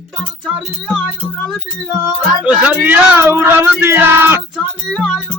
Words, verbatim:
ছাড়িয়া উড়াল দিয়া ছাড়িয়া উড়াল দিয়া ছাড়িয়া